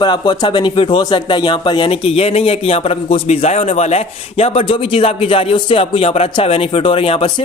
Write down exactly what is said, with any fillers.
पर आपको अच्छा बेनिफिट हो सकता है यहाँ पर, यानी कि ये नहीं है कि यहाँ पर आपको कुछ भी ज़ाया होने वाला है। यहाँ पर जो भी चीज़ आपकी जा रही है उससे आपको यहाँ पर अच्छा बेनिफिट हो रहा है। यहाँ पर